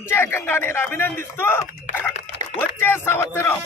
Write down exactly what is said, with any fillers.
ప్రత్యేకంగా నేను అభినందిస్తూ వచ్చే సంవత్సరం